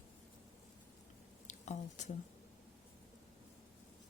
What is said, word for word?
altı